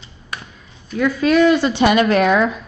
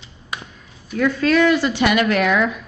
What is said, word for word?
Your fear is a Ten of Air.